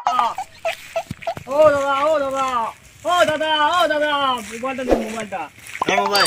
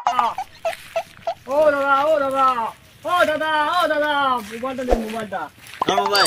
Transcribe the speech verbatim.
ও দাদা ও দাদা ও দাদা ও দাদা মোবাইলটা দে মোবাইলটা মোবাইল